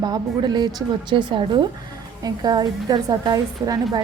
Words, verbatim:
బాబు కూడా లేచి వచ్చేసాడు. ఇంకా ఇద్దరు సతాయిస్తురని బయట